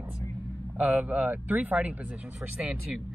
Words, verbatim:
of uh, three fighting positions for stand two.